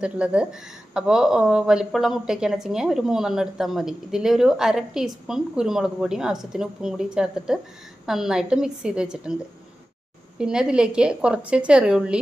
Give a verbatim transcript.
എടുത്തിട്ടുള്ളത്. അപ്പോൾ വലിപ്പമുള്ള മുട്ടയ്ക്കാണെന്ന് വെച്ചെങ്കിൽ ഒരു മൂന്നെണ്ണം എടുത്താൽ മതി. ഇതിലൊരു അര ടീസ്പൂൺ കുരുമുളക് പൊടിയും ആവശ്യത്തിന് ഉപ്പും കൂടി ചേർത്തിട്ട് നന്നായിട്ട് മിക്സ് ചെയ്ത് വെച്ചിട്ടുണ്ട്. പിന്നെ ഇതിലേക്ക് കുറച്ച് ചെറിയുള്ളി